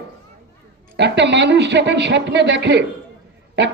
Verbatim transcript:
একটা মানুষ যখন স্বপ্ন দেখে